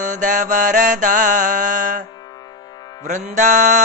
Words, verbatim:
वरदा वृंदा